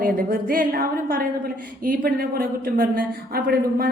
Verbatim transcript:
വെറുതെ എല്ലാവരും പറയുന്ന പോലെ ഈ പെണ്ണിനെ കുറെ കുറ്റം പറഞ്ഞ് ആ പെണ്ണിന്റെ ഉമ്മ